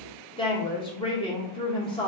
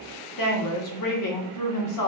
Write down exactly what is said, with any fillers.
Danglars, raving, threw himself